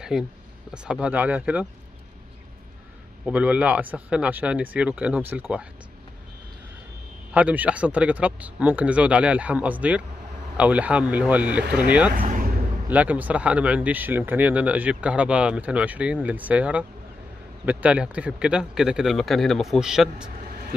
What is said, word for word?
الحين اسحب هذا عليها كده وبالولاعة اسخن عشان يصيروا كأنهم سلك واحد. هذا مش احسن طريقة ربط، ممكن نزود عليها لحام قصدير او لحام اللي هو الالكترونيات، لكن بصراحة انا ما عنديش الامكانية ان انا اجيب كهرباء مئتين وعشرين للسيارة، بالتالي هكتفي بكده. كده كده المكان هنا مفهوش شد.